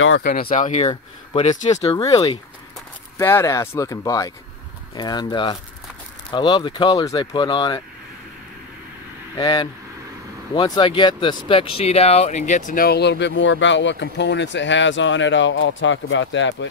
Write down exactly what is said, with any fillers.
dark on us out here, but it's just a really badass looking bike, and uh, I love the colors they put on it. And once I get the spec sheet out and get to know a little bit more about what components it has on it, I'll, I'll talk about that. But